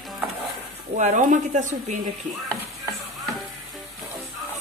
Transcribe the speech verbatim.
o aroma que tá subindo aqui.